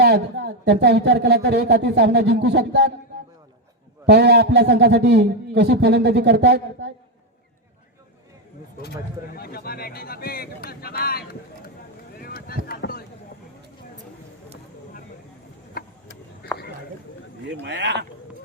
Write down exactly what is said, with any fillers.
त्यांचा विचार केला तर एक हाती सामना जिंकू शकतात. पाहूया आपल्या संघासाठी कशी फलंदाजी करतात. ये माया